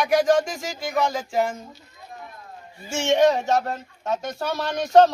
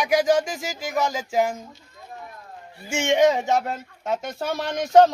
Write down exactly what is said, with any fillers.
তাকে যদি সিটি কলেছেন দিয়ে যাবেন তাতে সমান সমান